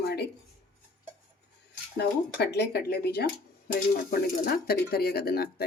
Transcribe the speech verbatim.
ಮಾಡಿ ನಾವು ಕಡಲೆ ಕಡಲೆ ಬೀಜ ರೆಡಿ ಮಾಡ್ಕೊಂಡಿದ್ವಲ್ಲ ತರಿ ತರಿಯಾಗಿ ಅದನ್ನು ಹಾಕ್ತಾ